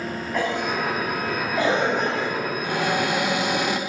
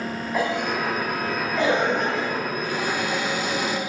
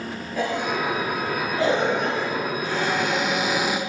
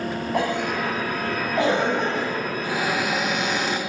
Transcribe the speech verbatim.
(no speech)